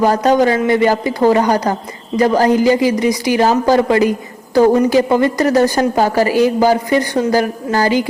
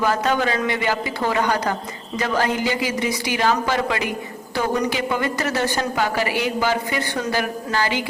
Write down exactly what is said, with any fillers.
वातावरण में व्यापित हो रहा था। जब अहिल्या की दृष्टि राम पर पड़ी तो उनके पवित्र दर्शन पाकर एक बार फिर सुंदर नारी